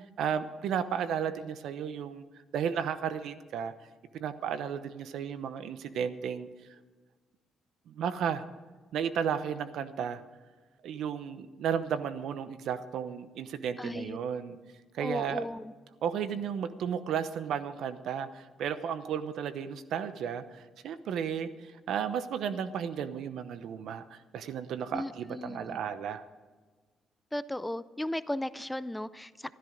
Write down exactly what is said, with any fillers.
um, pinapaalala din niya sa'yo yung dahil nakaka-relate ka, ipinapaalala din niya sa'yo yung mga insidenteng baka naitalakay ng kanta yung naramdaman mo nung eksaktong insidente na Ay, yun. Kaya oo. okey din yung mag tumuklas ng bagong kanta, pero kung ang goal mo talaga ay nostalgia, siyempre, ah, mas magandang pakinggan mo yung mga luma kasi nandun nakaakibat ang Mm. ala-ala. Totoo, yung may connection 'no, sa